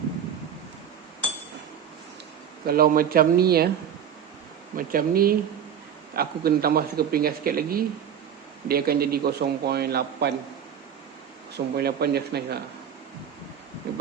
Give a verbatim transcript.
Kalau macam ni ya, macam ni aku kena tambah sekepinggan sikit lagi, dia akan jadi kosong perpuluhan lapan. kosong perpuluhan lapan just nice lah.